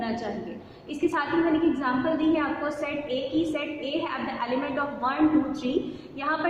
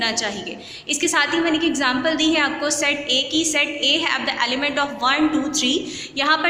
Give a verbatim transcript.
चाहिए। इसके साथ ही मैंने एक एग्जांपल दी है आपको, सेट ए की। Set A have the element of one two three. यहाँ पर